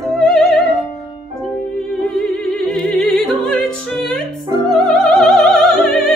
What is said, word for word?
Die deutsche Zeit